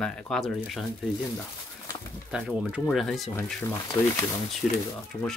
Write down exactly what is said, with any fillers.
买瓜子也是很费劲的，但是我们中国人很喜欢吃嘛，所以只能去这个中国。